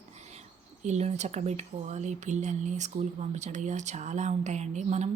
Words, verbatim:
ఇల్లును చక్కబెట్టుకోవాలి, పిల్లల్ని స్కూల్కి పంపించడం, ఇలా చాలా ఉంటాయండి. మనం